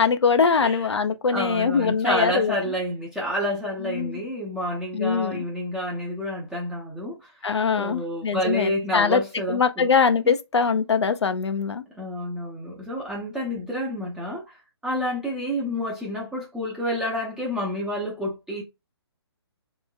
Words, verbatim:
అని కూడా అను అనుకునే అవునవును. ఉన్నాయా చాలా రోజు? సార్లయింది. చాలా హ్మ్. సార్లయింది. మార్నింగా, హ్మ్. ఈవినింగా అనేది గూడా అర్థం కాదు. ఆ! ఓహ్! భలే నిజమే. చాలా నవ్వొస్తదప్పుడు. తికమకగా అనిపిస్తా ఉంటది ఆ సమయంలో. అవునవును. సో, అంత నిద్ర అన్నమాట. అలాంటిది మా చిన్నప్పుడు స్కూలుకి వెళ్ళడానికే మమ్మీ వాళ్ళు కొట్టి